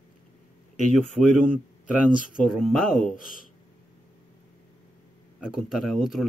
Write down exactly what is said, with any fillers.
ellos fueron transformados a contar a otros